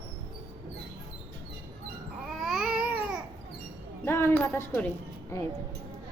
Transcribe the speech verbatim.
দাও আমি বাতাস করি। এই যে